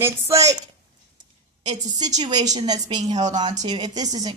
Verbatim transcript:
It's like it's a situation that's being held on to. If this isn't